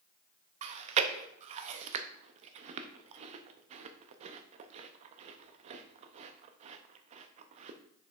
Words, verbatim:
(no speech)